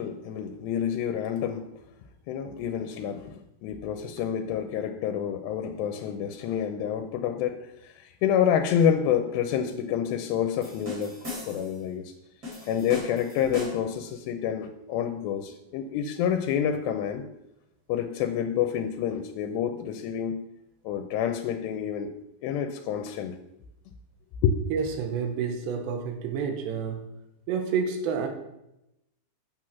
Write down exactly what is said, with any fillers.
I mean, we receive random, you know, events like we process them with our character or our personal destiny, and the output of that, you know, our actions and per- presence becomes a source of new life for us, I guess. And their character then processes it and on it goes. It- It's not a chain of command, or it's a web of influence. We are both receiving or transmitting, even, you know, it's constant. Yes, a web is a perfect image. Uh, we are fixed at